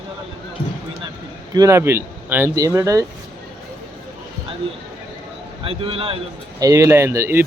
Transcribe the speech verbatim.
queen apple ఎంత ఏం rate అది ఐదు వేల ఐదు వందలు ఐదు వేల ఐదు వందలు ఇది